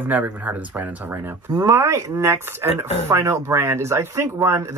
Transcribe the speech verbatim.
I've never even heard of this brand until right now. My next and final brand is, I think, one